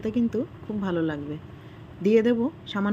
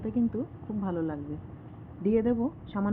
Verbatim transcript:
কিন্তু খুব ভালো লাগবে। দিয়ে দেব সামান্য